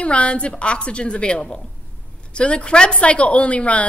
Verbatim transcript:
runs if oxygen's available. So the Krebs cycle only runs